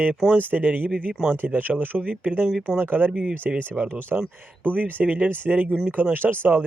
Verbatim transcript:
E, fon siteleri gibi V I P mantığıyla çalışıyor. V I P birden V I P ona kadar bir V I P seviyesi var dostlarım. Bu V I P seviyeleri sizlere günlük kazançlar sağlıyor.